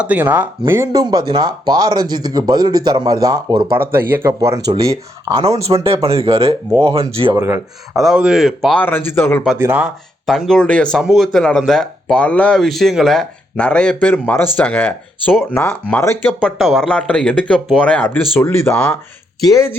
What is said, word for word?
பார்த்தீங்கன்னா மீண்டும் பார்த்தீங்கன்னா பா ரஞ்சித்துக்கு பதிலடி தர மாதிரி தான் ஒரு படத்தை இயக்க போகிறேன்னு சொல்லி அனௌன்ஸ்மெண்ட்டே பண்ணியிருக்காரு மோகன்ஜி அவர்கள். அதாவது பா ரஞ்சித் அவர்கள் பார்த்தீங்கன்னா தங்களுடைய சமூகத்தில் நடந்த பல விஷயங்களை நிறைய பேர் மறைச்சிட்டாங்க. ஸோ நான் மறைக்கப்பட்ட வரலாற்றை எடுக்க போகிறேன் அப்படின்னு சொல்லி தான் கேஜி